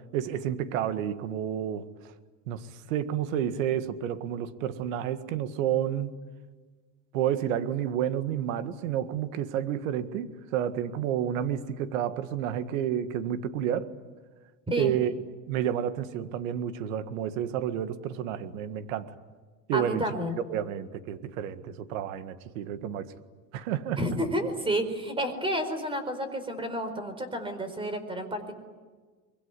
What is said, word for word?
Es, es impecable y como, no sé cómo se dice eso, pero como los personajes que no son, puedo decir algo ni buenos ni malos, sino como que es algo diferente. O sea, tiene como una mística cada personaje que, que es muy peculiar. Sí, Eh, me llama la atención también mucho, o sea, como ese desarrollo de los personajes, me, me encanta. Y a mí bueno, y también. Chihiro, obviamente, que es diferente, es otra vaina, Chihiro es lo máximo. Sí, es que eso es una cosa que siempre me gustó mucho también de ese director en particular